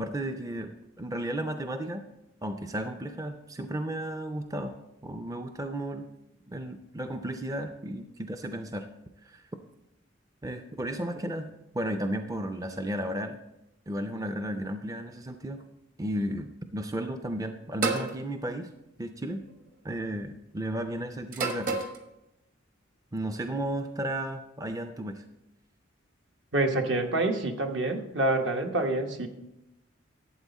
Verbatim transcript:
Aparte de que en realidad la matemática, aunque sea compleja, siempre me ha gustado. O me gusta como el- la complejidad y que te hace pensar. Eh, por eso más que nada. Bueno, y también por la salida laboral. Igual es una carrera bien amplia en ese sentido. Y los sueldos también. Al menos aquí en mi país, que es Chile, eh, le va bien a ese tipo de carreras. No sé cómo estará allá en tu país. Pues aquí en el país sí también, la verdad les va bien, sí.